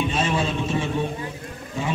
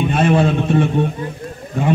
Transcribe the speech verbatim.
న్యాయవాద మిత్రులకు